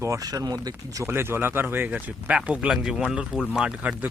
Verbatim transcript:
বর্ষার মধ্যে কি জলে জলাকার হয়ে গেছে, ব্যাপক লাগছে, ওয়ান্ডারফুল মাঠ ঘাট।